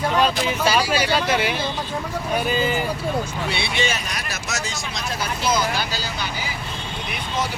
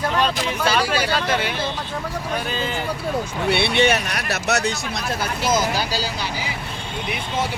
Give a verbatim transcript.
నువ్వేం చేయన్నా డబ్బా తీసి మంచిగా కట్టుకో దాంట్లో కానీ తీసుకోవద్దు